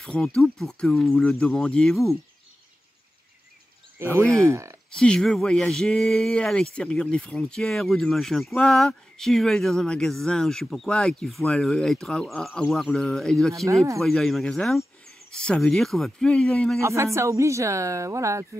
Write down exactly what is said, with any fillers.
feront tout pour que vous le demandiez vous. Et ah oui, euh... si je veux voyager à l'extérieur des frontières ou de machin quoi, si je veux aller dans un magasin ou je sais pas quoi et qu'il faut être, avoir le, être vacciné ah bah ouais. pour aller dans les magasins, ça veut dire qu'on va plus aller dans les magasins. En fait, ça oblige, euh, voilà.